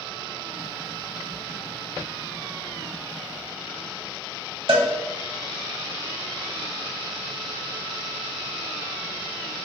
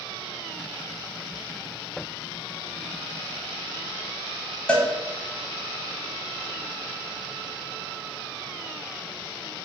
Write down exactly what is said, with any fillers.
(no speech)